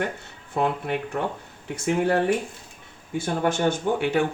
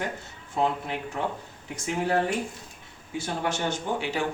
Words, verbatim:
Front নেক drop. ঠিক similarly পিছনের পাশে আসবো, এটা